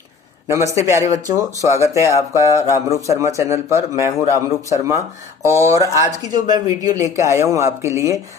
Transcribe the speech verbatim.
नमस्ते प्यारे बच्चों, स्वागत है आपका रामरूप शर्मा चैनल पर। मैं हूं रामरूप शर्मा और आज की जो मैं वीडियो लेकर आया हूं आपके लिए